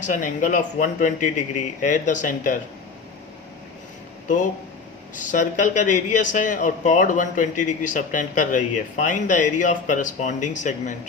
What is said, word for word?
an angle of one hundred twenty degree at the center. तो circle का radius है और cord one hundred twenty degree subtend कर रही है. Find the area of corresponding segment.